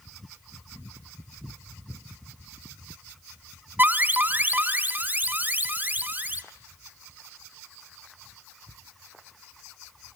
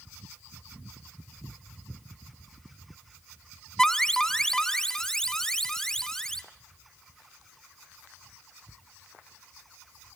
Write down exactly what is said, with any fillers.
(no speech)